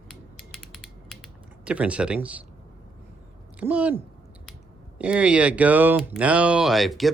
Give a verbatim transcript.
Different settings. Come on. There you go. Now I've given